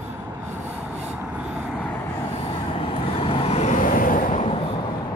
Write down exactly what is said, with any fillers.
(no speech)